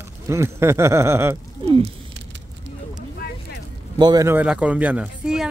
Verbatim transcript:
¿Vos ves novelas colombianas? Sí.